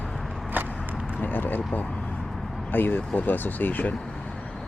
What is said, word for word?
May R L pa. Ay, Photo Association.